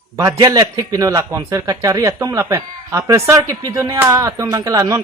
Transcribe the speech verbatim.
Badia letik pinola konser kacari atum lapen. A presar ki pidunia atum bangkala non